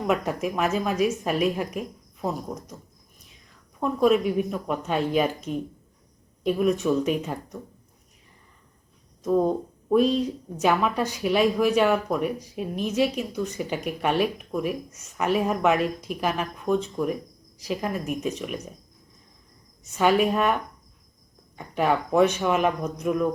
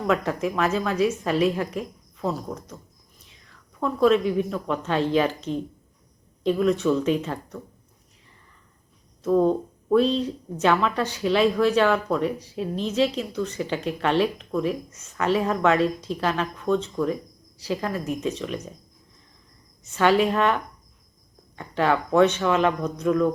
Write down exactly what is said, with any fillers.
নাম্বারটাতে মাঝে মাঝেই সালেহাকে ফোন করত। ফোন করে বিভিন্ন কথা ইয়ার্কি এগুলো চলতেই থাকতো। তো ওই জামাটা সেলাই হয়ে যাওয়ার পরে সে নিজে কিন্তু সেটাকে কালেক্ট করে সালেহার বাড়ির ঠিকানা খোঁজ করে সেখানে দিতে চলে যায়। সালেহা একটা পয়সাওয়ালা ভদ্রলোক,